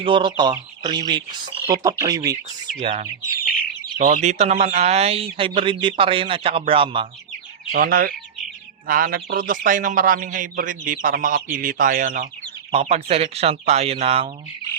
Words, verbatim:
Siguro to, three weeks, two to three weeks, yan. So, dito naman ay hybrid bee pa rin at saka Brahma. So, na, na, nag-produce tayo ng maraming hybrid bee para makapili tayo, no? Makapag-selection tayo ng